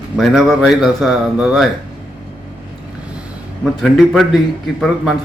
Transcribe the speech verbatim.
महिनाभर राहील असा अंदाज आहे. मग थंडी पडली की परत माणसं